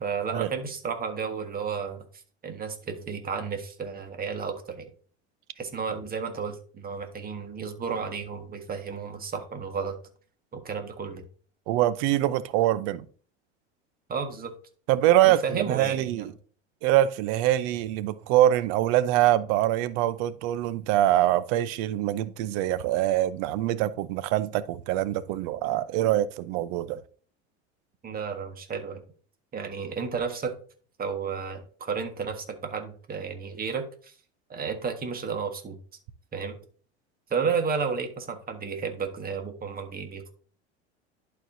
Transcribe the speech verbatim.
فلا ما بحبش الصراحة الجو اللي هو الناس تبتدي تعنف آه، عيالها أكتر يعني. بحس إن هو زي ما أنت قلت إن هو محتاجين يصبروا عليهم ويفهموهم الصح من الغلط والكلام ده كله. هو في لغة حوار بينهم. اه بالظبط. طب ايه رأيك في ويفهموا الاهالي؟ يعني. ايه رأيك في الاهالي اللي بتقارن اولادها بقرايبها وتقعد تقول له انت فاشل، ما جبت زي أخ- آه، ابن عمتك وابن خالتك والكلام ده كله؟ آه، ايه رأيك في الموضوع ده؟ لا لا مش حلو يعني. يعني انت نفسك لو آه، قارنت نفسك بحد يعني غيرك، آه، انت اكيد مش هتبقى مبسوط. فاهم؟ فما بالك بقى لو لقيت مثلا حد بيحبك زي ابوك وامك بي- بيقارنوا